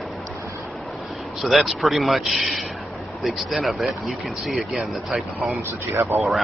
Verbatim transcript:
So that's pretty much the extent of it. And you can see again the type of homes that you have all around.